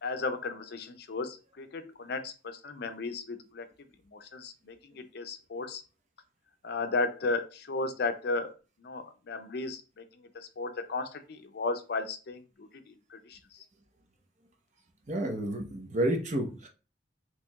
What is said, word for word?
As our conversation shows, cricket connects personal memories with collective emotions, making it a sports uh, that uh, shows that uh, you know memories, making it a sport that constantly evolves while staying rooted in traditions. Yeah, v- very true.